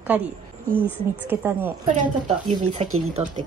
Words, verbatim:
っかりいい椅子見つけたね。これはちょっと指先に取って